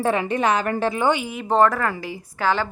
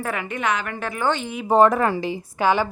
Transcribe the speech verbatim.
lavender అండి, లావెండర్లో ఈ border అండి, స్కాలప్